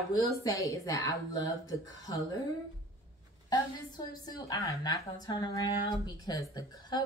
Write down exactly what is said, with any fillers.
I will say is that I love the color of this swimsuit. I'm not gonna turn around because the cover